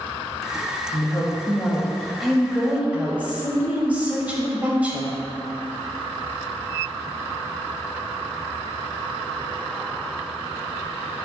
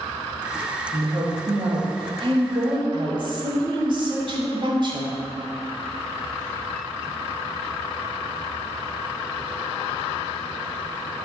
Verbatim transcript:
No, no, I am going out simply in search of adventure.